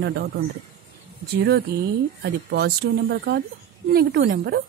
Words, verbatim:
No doubt ఉంది. జీరోకి అది పాజిటివ్ నెంబర్ కాదు, నెగిటివ్ నెంబరు